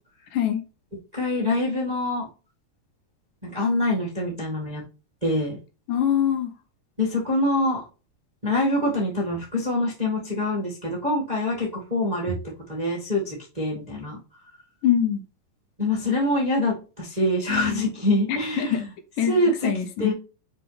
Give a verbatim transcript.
はい。一回ライブのなんか案内の人みたいなのやって、ああ、で、そこのライブごとに多分服装の指定も違うんですけど、今回は結構フォーマルってことでスーツ着てみたいな。うん。で、まあ、それも嫌だったし、正直。スめんどくーツ着て、さいですね。